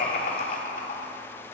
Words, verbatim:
(no speech)